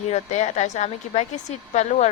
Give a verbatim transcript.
ভিৰতে তাৰপিছত আমি কিবাকে চিট পালোঁ আৰু